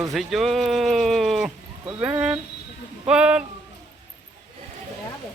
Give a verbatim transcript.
Hijau, Pal Ben, Pal.